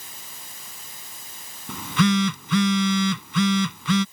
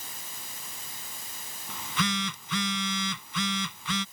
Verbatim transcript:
(no speech)